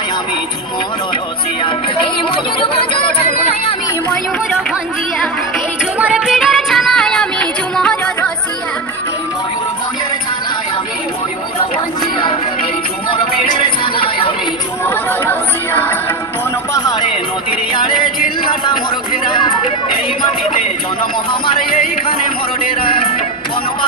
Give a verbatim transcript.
Miami tomorrow Rosia Ei moyuru mojar Miami moyuru bhandia Ei jumar pidar Miami tomorrow Rosia Ei moyuru mojar Miami moyuru bhandia Ei jumar pidar Miami tomorrow Rosia Kono pahare nodir yare jillata mor ghera Ei matite janam hamar eikhane mor dera